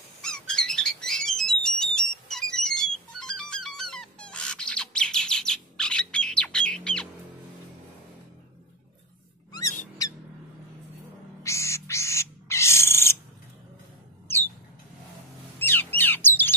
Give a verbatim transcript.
(no speech)